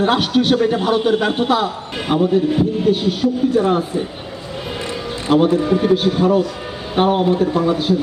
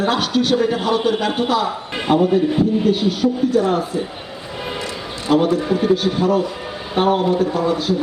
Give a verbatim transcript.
রাষ্ট্র হিসেবে এটা ভারতের ব্যর্থতা। আমাদের ভিনদেশী শক্তি যারা আছে, আমাদের প্রতিবেশী ভারত, তারাও আমাদের বাংলাদেশের